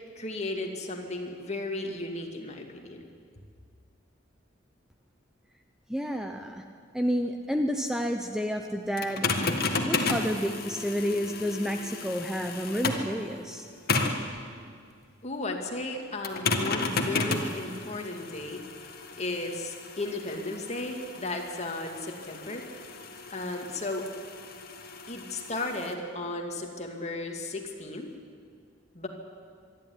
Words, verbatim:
created something very unique in my opinion. Yeah. I mean, and besides Day of the Dead, what other big festivities does Mexico have? I'm really curious. Ooh, I'd say um, one very important date is Independence Day. That's uh, in September. Um, so it started on September sixteenth, but